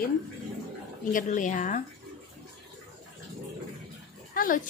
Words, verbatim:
Minggir dulu ya. Halo